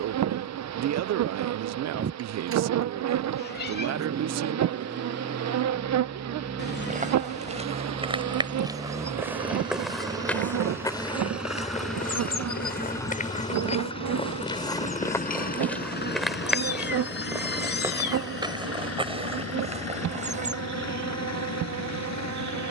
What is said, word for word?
open. The other eye in his mouth behaves similarly. The latter Lucian article.